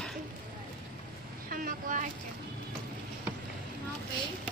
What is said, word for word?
Sama ko aja. Mau